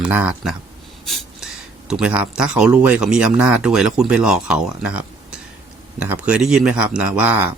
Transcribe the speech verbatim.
อำนาจนะครับถูกไหมครับถ้าเขารวยเขามีอำนาจด้วยแล้วคุณไปหลอกเขานะครับนะครับเคยได้ยินไหมครับนะว่า